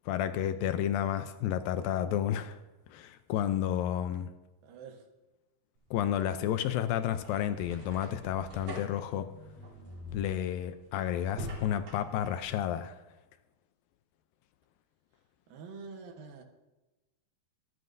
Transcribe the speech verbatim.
para que te rinda más la tarta de atún. Cuando, A ver. cuando la cebolla ya está transparente y el tomate está bastante rojo, le agregas una papa rallada. Ah,